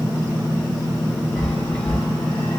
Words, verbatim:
(no speech)